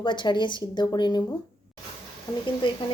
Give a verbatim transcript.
বা ছাড়িয়ে সিদ্ধ করে নেব। আমি কিন্তু এখানে